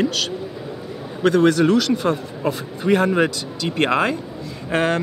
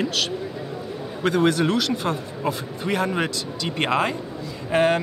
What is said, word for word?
inch with a resolution for, of three hundred D P I. Um,